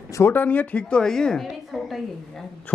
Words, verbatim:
छोटा नहीं है, ठीक तो है ये, छोटा ही है यार।